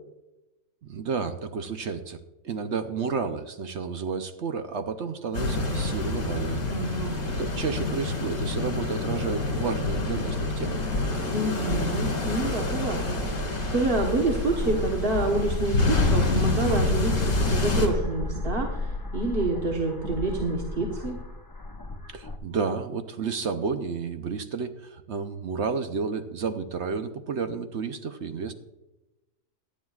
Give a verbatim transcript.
Да, такое случается. Иногда муралы сначала вызывают споры, а потом становятся сильно правильными. Это чаще происходит, если работа отражает важные для местных темы. Мгм. Ну да, бывает. Скажи, а были случаи, когда уличное искусство помогало оживить какие-то заброшенные места или даже привлечь инвестиции? Да, вот в Лиссабоне и Бристоле э, муралы сделали забытые районы популярными туристов и инвесторов.